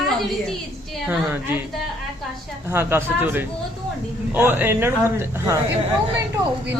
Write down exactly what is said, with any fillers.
ਆਉਂਦੀ ਹੈ ਚੀਜ਼ ਜੇ ਆ ਨਾ ਇਹਦਾ ਆ ਕਾਸ਼ਾ ਹਾਂ ਕਾਸ਼ਾ ਚੋਰੇ ਉਹ ਧੋਣ ਦੀ ਉਹ ਇਹਨਾਂ ਨੂੰ ਹਾਂ ਇੰਪਰੂਵਮੈਂਟ ਹੋਊਗੀ